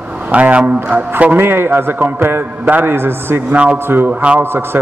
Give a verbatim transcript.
I am, for me as a compare, that is a signal to how successful